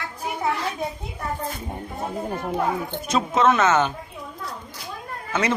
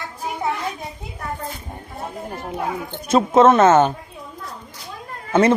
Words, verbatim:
চুপ করো না।